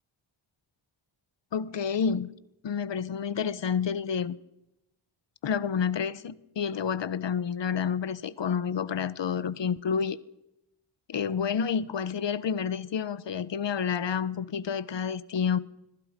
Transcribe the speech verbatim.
Ok, me parece muy interesante el de la Comuna trece y el de Guatapé también. La verdad me parece económico para todo lo que incluye. Eh, bueno, ¿y cuál sería el primer destino? Me gustaría que me hablara un poquito de cada destino.